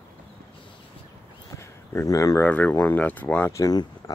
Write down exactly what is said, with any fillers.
Remember, everyone that's watching,